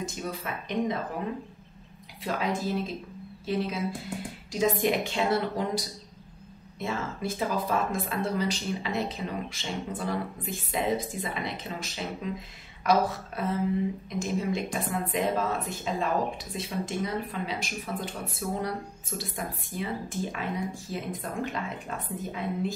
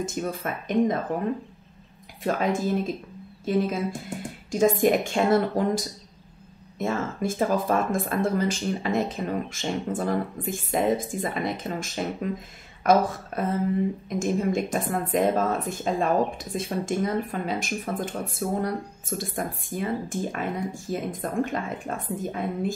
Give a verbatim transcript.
positive Veränderung für all diejenigen, die das hier erkennen und ja, nicht darauf warten, dass andere Menschen ihnen Anerkennung schenken, sondern sich selbst diese Anerkennung schenken, auch ähm, in dem Hinblick, dass man selber sich erlaubt, sich von Dingen, von Menschen, von Situationen zu distanzieren, die einen hier in dieser Unklarheit lassen, die einen nicht